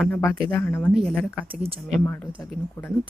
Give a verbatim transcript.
ಬಾಕಿದ ಹಣವನ್ನು ಎಲ್ಲರ ಖಾತೆಗೆ ಜಮೆ ಮಾಡೋದಾಗಿನೂ ಕೂಡ